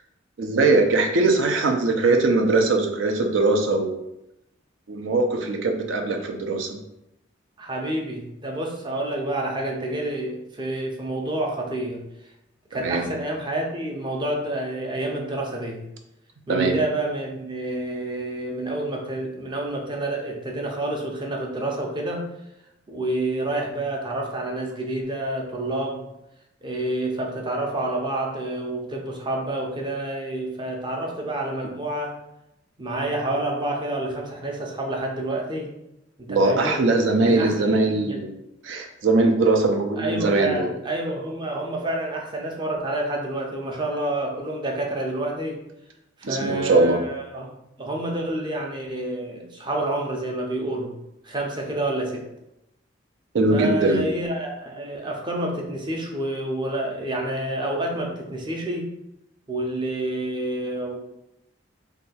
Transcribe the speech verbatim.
ازيك؟ احكي لي صحيح عن ذكريات المدرسة وذكريات الدراسة و- والمواقف اللي كانت بتقابلك في الدراسة. حبيبي ده، بص هقول لك بقى على حاجه. انت جاي في في موضوع خطير. كانت احسن تمام. ايام حياتي موضوع الد- ايام الدراسه دي. من البدايه تمام. بقى، من من اول ما ابت- من اول ما ابتدينا ابتدينا خالص ودخلنا في الدراسه وكده. ورايح بقى اتعرفت على ناس جديده، طلاب. إيه، فبتتعرفوا على بعض، إيه، وبتبقوا صحاب بقى وكده. إيه، فتعرفت بقى على مجموعه. معايا حوالي أربعة كده ولا خمسة، احنا لسه أصحاب لحد دلوقتي. أنت الله، فاهمني؟ أحلى من زمايل أحسن الزمايل من زمايل الدراسة اللي موجودين من ايوه زمان فعلا، دول. ايوه هم هم فعلا احسن ناس مرت عليا لحد دلوقتي، وما شاء الله كلهم دكاتره دلوقتي. بسم الله ما شاء الله. فهم دول يعني صحاب العمر زي ما بيقولوا. خمسه كده ولا ست. حلو جدا. فهي افكار ما بتتنسيش، و- ولا يعني اوقات ما بتتنسيش. واللي